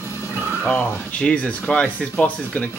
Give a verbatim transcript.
Oh, Jesus Christ, this boss is gonna